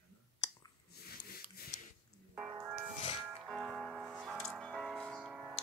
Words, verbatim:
(no speech)